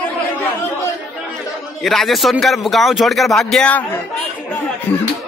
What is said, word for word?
ये राजेश सोनकर गांव छोड़कर भाग गया।